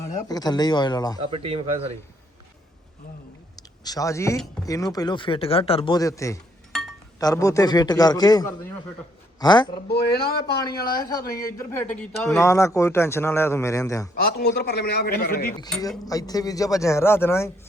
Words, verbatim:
ਇੱਕ ਥੱਲੇ ਹੀ ਆਇਲ ਵਾਲਾ ਆਪਣੀ ਟੀਮ ਖਾ ਸਾਰੀ ਸ਼ਾਹ ਜੀ ਇਹਨੂੰ ਪਹਿਲਾਂ ਫਿੱਟ ਕਰ ਟਰਬੋ ਦੇ ਉੱਤੇ ਟਰਬੋ ਤੇ ਫਿੱਟ ਕਰਕੇ ਹੈ ਟਰਬੋ ਇਹ ਨਾ ਪਾਣੀ ਵਾਲਾ ਹੈ ਸਾਨੂੰ ਇੱਧਰ ਫਿੱਟ ਕੀਤਾ ਹੋਵੇ ਨਾ ਨਾ ਕੋਈ ਟੈਨਸ਼ਨ ਨਾ ਲੈ ਤੂੰ ਮੇਰੇ ਹੁੰਦਿਆਂ ਆ ਤੂੰ ਉਧਰ ਪਰਲੇ ਬਣਾ ਫਿੱਟ ਕਰ ਸਿੱਧੀ ਇੱਥੇ ਵੀ ਜੇ ਆਪਾਂ ਜ਼ਹਿਰ ਰਾ ਦੇਣਾ